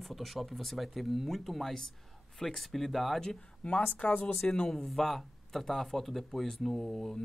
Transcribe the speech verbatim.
Photoshop você vai ter muito mais flexibilidade, mas caso você não vá tratar a foto depois no